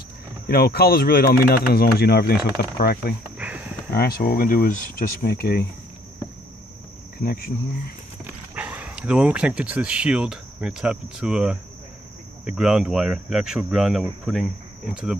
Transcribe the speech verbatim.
You know, colors really don't mean nothing as long as you know everything's hooked up correctly. Alright, so what we're going to do is just make a connection here. The one we're connected to the shield, we're going to tap it to uh, the ground wire, the actual ground that we're putting into the